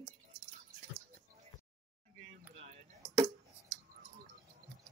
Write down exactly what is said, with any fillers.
game that I